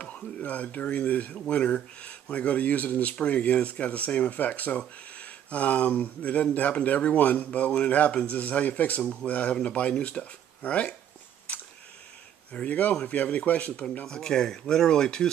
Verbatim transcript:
uh, during the winter. When I go to use it in the spring again, it's got the same effect. So um, it doesn't happen to everyone, but when it happens, this is how you fix them without having to buy new stuff. All right? There you go. If you have any questions, put them down below. Okay, literally two